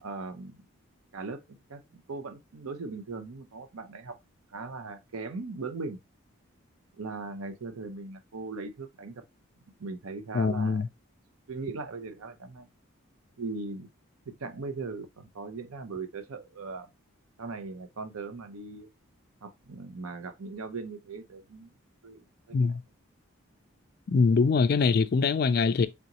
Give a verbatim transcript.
Ờm, cả lớp các cô vẫn đối xử bình thường, nhưng mà có một bạn ấy học khá là kém, bướng bỉnh, là ngày xưa thời mình là cô lấy thước đánh đập. Mình thấy khá là Ừm. suy nghĩ lại bây giờ khá là chán nản. Thì thực trạng bây giờ còn có diễn ra, bởi vì tớ sợ, ờ, sau này con tớ mà đi học, ờ, mà gặp những giáo viên như thế tớ cũng hơi hơi Ừm. ngại. Ừm, đúng rồi, cái này thì cũng đáng quan ngại thiệt.